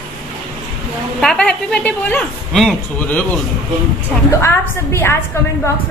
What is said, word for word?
पापा happy birthday बोला? हम्म सुबह बोल रहे। तो आप सब भी आज कमेंट बॉक्स